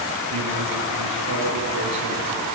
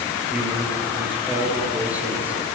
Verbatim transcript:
You will destroy the person.